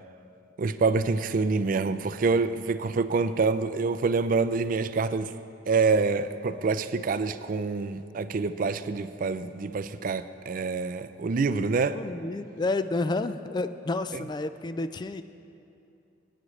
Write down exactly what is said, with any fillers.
Os pobres têm que se unir mesmo, porque eu fui, fui contando, eu fui lembrando das minhas cartas é, pla- plastificadas com aquele plástico de, faz- de plastificar é, o livro, né? Eu vi. É, aham. É, nossa, na época ainda tinha.